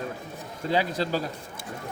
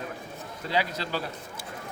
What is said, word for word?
तर या किशोर बघा.